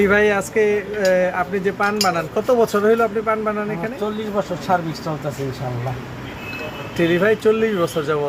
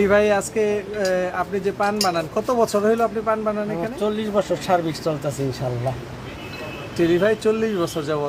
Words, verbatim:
ভাই আজকে আপনি যে পান বানান, কত বছর হইলো আপনি পান বানান এখানে? চল্লিশ বছর সার্ভিস চলতেছে ইনশাআল্লাহ। টেরি ভাই চল্লিশ বছর যাবত